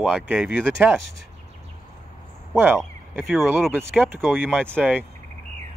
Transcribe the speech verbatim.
I gave you the test. Well, if you were a little bit skeptical, you might say,